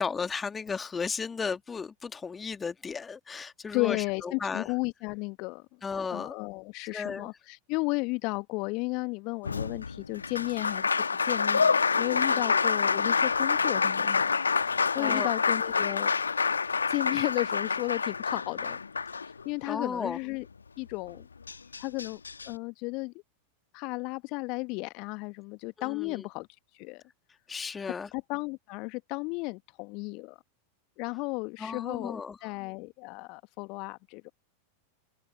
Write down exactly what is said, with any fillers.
找到它那个核心的不不同意的点，就如果是对，先评的话估一下那个，呃呃，呃，是什对。么。因为我也遇到过，因为刚刚你问我那个问题，就是见面还是不见面嘛，我也遇到过，我就说工作上面哈，我也遇到过那个见面的时候说得挺好的。因为他可能哦。是一种他可能，呃，觉得怕拉不下来脸呀还是什么，就当面不嗯。好拒绝。他是。他当反而是当面同意了，然后事后我们哦。再，呃，follow up 这种。